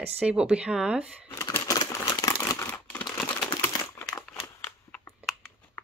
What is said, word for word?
Let's see what we have.